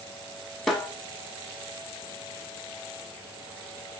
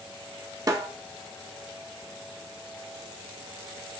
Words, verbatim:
(no speech)